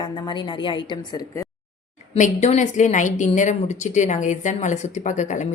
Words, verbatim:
அந்த மாதிரி நிறைய ஐட்டம்ஸ் இருக்குது. மெக்டோனல்ஸ்லேயே நைட் டின்னரை முடிச்சுட்டு நாங்கள் எக்ஸான் மலை சுற்றி பார்க்க கிளம்பி